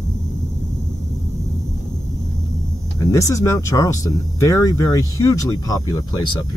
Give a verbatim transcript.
And this is Mount Charleston. Very, very hugely popular place up here.